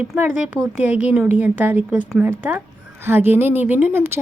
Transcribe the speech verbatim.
skip ಮಾಡದೆ ಪೂರ್ತಿಯಾಗಿ ನೋಡಿ ಅಂತ ರಿಕ್ವೆಸ್ಟ್ ಮಾಡ್ತಾ, ಹಾಗೇನೆ ನೀವಿನ್ನೂ ನಮ್ಮ